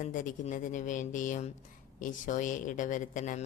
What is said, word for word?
ധരിക്കുന്നതിന് വേണ്ടിയും ഈശോയെ ഇടവരുത്തണമേ.